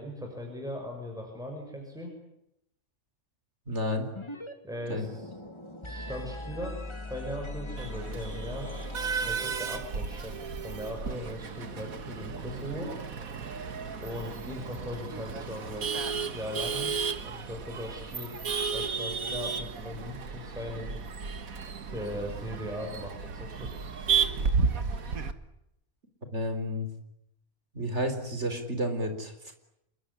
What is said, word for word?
Verteidiger Amir Rahmani, kennst du ihn? Nein. Er ist Stammspieler bei Neapel von der Serie A. Das ist der Abschlusschef von Neapel und er spielt bei Spiel in Kosovo. Und ihn verfolge ich halt schon seit Jahren lang. Ich hoffe, das spielt als man Neapel von der Lieblingsverein der Serie A gemacht tatsächlich. Ähm, wie heißt dieser Spieler mit